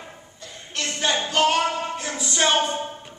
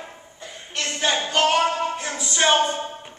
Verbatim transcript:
is that God himself